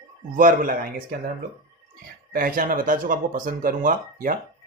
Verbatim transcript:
Verb लगाएंगे इसके अंदर हम लोग। पहचान मैं बता चुका आपको, पसंद करूंगा या